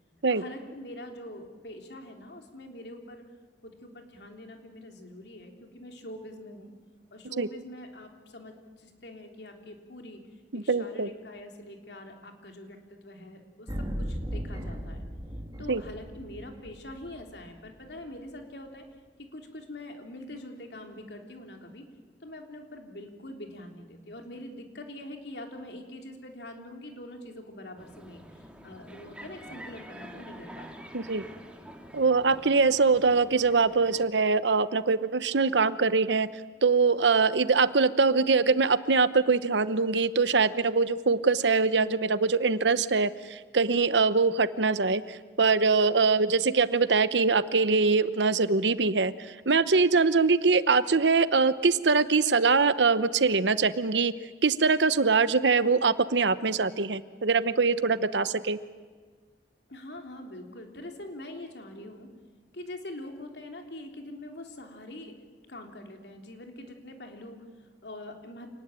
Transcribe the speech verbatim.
Right. हालाँकि मेरा जो पेशा है ना, उसमें मेरे ऊपर खुद के ऊपर ध्यान देना भी मेरा ज़रूरी है, क्योंकि मैं शोबिज़ में हूँ और जी, शोबिज़ में आप समझते हैं कि आपकी पूरी एक बिल्कुल। शारीरिक काया से लेकर आपका जो व्यक्तित्व है, वो सब कुछ देखा जाता है। तो जी, हालाँकि मेरा पेशा ही ऐसा है, पर पता है मेरे साथ क्या होता है कि कुछ-कुछ मैं मिलते-जुलते काम भी करती हूँ ना कभी, तो मैं अपने ऊपर बिल्कुल भी ध्यान नहीं देती और मेरी दिक्कत ये है कि या तो मैं एक ही चीज़ पे ध्यान दूँगी, दोनों चीज़ों को बराबर से नहीं अ, जो होता है ना एक संतुलन बना के नहीं कर पाती। जी। अ, आपके लिए ऐसा होता होगा कि जब आप जो है अ, अपना कोई प्रोफ़ेशनल काम कर रही हैं, तो अ, इद आपको लगता होगा कि अगर मैं अपने आप पर कोई ध्यान दूँगी, तो शायद मेरा वो जो फ़ोकस है या जो मेरा वो जो इंटरेस्ट है, कहीं अ, वो हट ना जाए। पर अ अ, जैसे कि आपने बताया कि आपके लिए ये उतना ज़रूरी भी है। मैं आपसे ये जानना चाहूँगी कि आप जो है अ, किस तरह की सलाह अ, मुझसे लेना चाहेंगी? किस तरह का सुधार जो है, वो आप अपने आप में चाहती हैं? अगर आप मेरे को ये थोड़ा बता सकें। हाँ, हाँ, बिल्कुल। दरअसल मैं ये चाह रही हूँ कि जैसे लोग होते हैं ना कि एक ही दिन में वो सारे काम कर लेते हैं। जीवन के जितने पहलू अ, महत्व